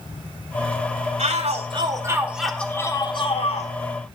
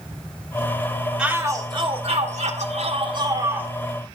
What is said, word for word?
(no speech)